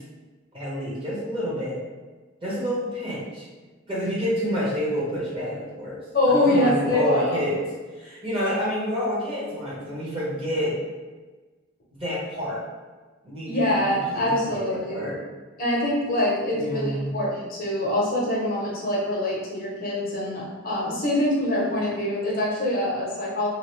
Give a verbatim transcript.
At least, just a little bit. Just a little pinch, 'cause if you get too much, they will push back, of course. I Oh, don't wanna yes, they spoil our will. kids. You know, I mean, we're all kids once, and we forget that part. We we we Yeah, completely forget that absolutely. part. And I think, like, it's really Yeah. important to also take a moment to, like, relate to your kids and, um, see things from their point of view. There's actually a a psychol